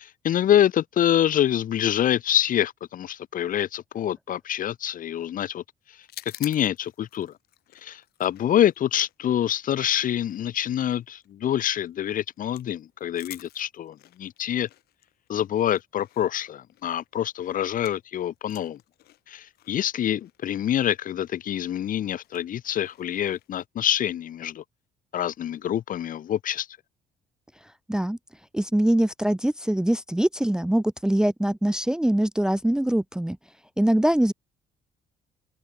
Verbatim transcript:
Иногда это тоже сближает всех, потому что появляется повод пообщаться и узнать, вот как меняется культура. А бывает вот, что старшие начинают дольше доверять молодым, когда видят, что не те забывают про прошлое, а просто выражают его по-новому. Есть ли примеры, когда такие изменения в традициях влияют на отношения между разными группами в обществе? Да, изменения в традициях действительно могут влиять на отношения между разными группами. Иногда они